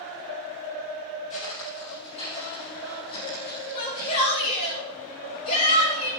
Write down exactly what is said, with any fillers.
(no speech)